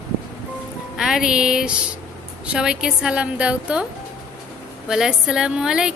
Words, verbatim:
আরিশ, সবাইকে সালাম দাও তো, বলে আসসালামু আলাইকুম।